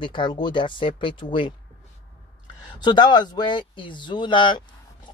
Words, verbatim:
they can go their separate way. So that was where Izuna